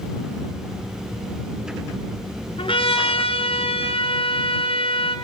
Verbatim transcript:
(no speech)